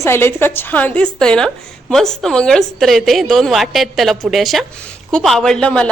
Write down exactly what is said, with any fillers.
दिसायला इतकं छान दिसतंय ना, मस्त मंगळसूत्र येते, दोन वाट्या आहेत त्याला पुढे अशा. खूप आवडलं मला.